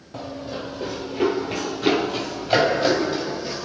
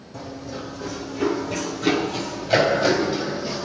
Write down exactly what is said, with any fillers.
(no speech)